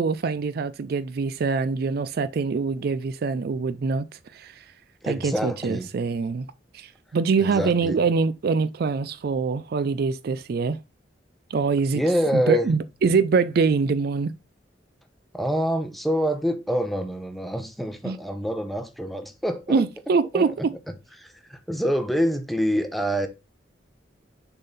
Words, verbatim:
will find it hard to get visa and you're not certain who would get visa and who would not. I get what you're Exactly. saying. But do you have any Exactly. any any plans for holidays this year? Or is it bir- Yeah. is it birthday in the morning? Um, so I did. Oh no, no, no, no. I'm not an astronaut. So basically, I